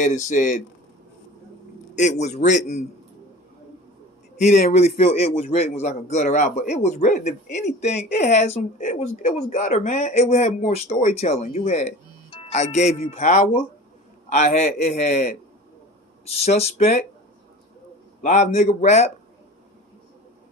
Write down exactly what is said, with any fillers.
It said it was written. He didn't really feel it was written was like a gutter out, but it was written. If anything, it had some. It was it was gutter, man. It would have more storytelling. You had, I gave you power. I had it had suspect, live nigga rap.